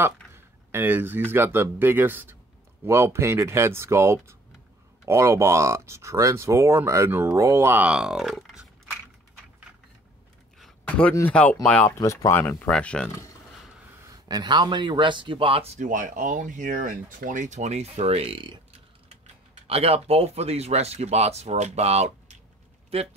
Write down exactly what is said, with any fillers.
up, and is, he's got the biggest, well-painted head sculpt. Autobots, transform and roll out. Couldn't help my Optimus Prime impression. And how many Rescue Bots do I own here in twenty twenty-three? I got both of these Rescue Bots for about fifty